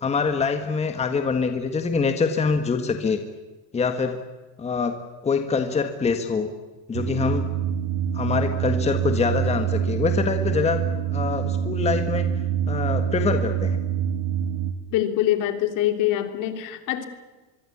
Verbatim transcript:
हमारे लाइफ में आगे बढ़ने के लिए, जैसे कि नेचर से हम जुड़ सके, या फिर आ, कोई कल्चर प्लेस हो जो कि हम हमारे कल्चर को ज़्यादा जान सके, वैसे टाइप की जगह स्कूल लाइफ में प्रेफर करते हैं। बिल्कुल, ये बात तो सही कही आपने। अच्छा,